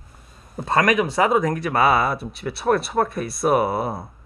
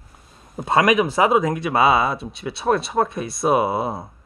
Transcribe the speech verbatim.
밤에 좀 싸돌아 댕기지 마. 좀 집에 처박에 처박혀 있어.